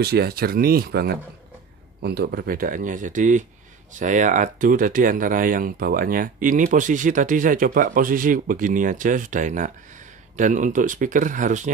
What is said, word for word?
ya, jernih banget untuk perbedaannya. Jadi saya adu tadi antara yang bawaannya ini, posisi tadi saya coba posisi begini aja sudah enak. Dan untuk speaker harusnya